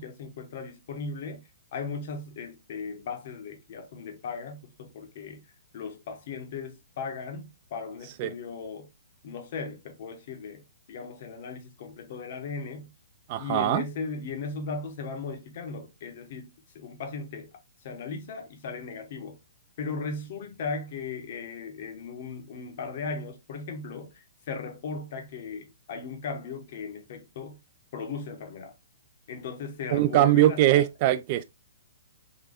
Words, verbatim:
ya se encuentra disponible. Hay muchas este, bases de que ya son de paga, justo porque los pacientes pagan para un estudio, sí. no sé, te puedo decir, de, digamos, el análisis completo del A D N. Ajá. Y, en ese, y en esos datos se van modificando. Es decir, un paciente se analiza y sale negativo. Pero resulta que eh, en un, un par de años, por ejemplo, se reporta que hay un cambio que en efecto produce enfermedad. Entonces se un cambio que está, que